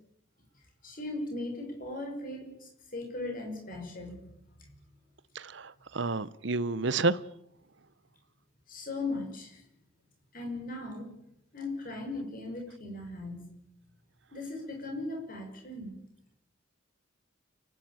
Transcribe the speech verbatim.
She made it all feel sacred and special. Um, you miss her? So much. And now I'm crying again with Hina hands. This is becoming a pattern.